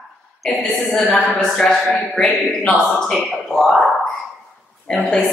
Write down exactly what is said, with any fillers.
If this is enough of a stretch for you, great. You can also take a block and place